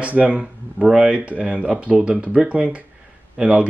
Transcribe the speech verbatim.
them, write and upload them to Bricklink, and I'll